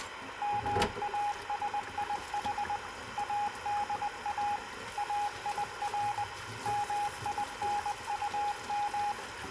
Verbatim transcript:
(no speech)